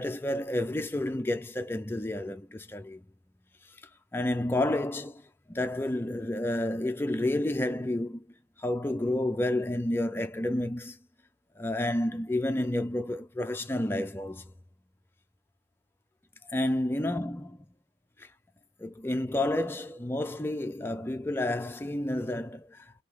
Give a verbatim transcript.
is where every student gets that enthusiasm to study. And in college, that will uh, it will really help you how to grow well in your academics, uh, and even in your pro- professional life also. And you know, in college, mostly uh, people I have seen is that